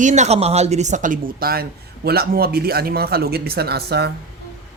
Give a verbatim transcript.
Pinakamahal diri sa kalibutan. Wala mo mabili ani mga kalugit bisan asa.